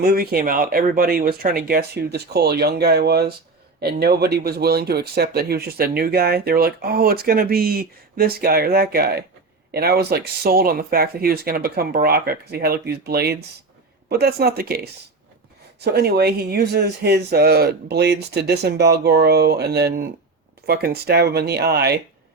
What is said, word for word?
movie came out, everybody was trying to guess who this Cole Young guy was, and nobody was willing to accept that he was just a new guy. They were like, oh, it's going to be this guy or that guy. And I was like sold on the fact that he was going to become Baraka because he had like these blades. But that's not the case. So anyway, he uses his uh, blades to disembowel Goro and then fucking stab him in the eye.